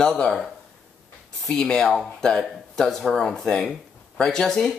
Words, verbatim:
another female that does her own thing. Right, Jesse?